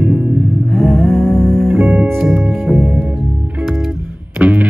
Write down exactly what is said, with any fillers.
had to care.